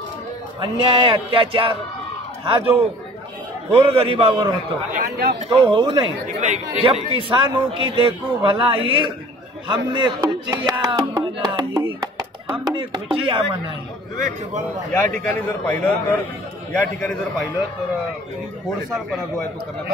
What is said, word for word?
अन्याय अत्याचार हा जो गोरगरीबावर होतो तो होऊ नये। जब किसानों की देखो भलाई, हमने खुशियां मनाई, हमने खुशियां मनाई। या ठिकाणी जर पाहिलं तर या ठिकाणी जर पाहिलं तर खोडसाळपणा जो आहे तो करण्यात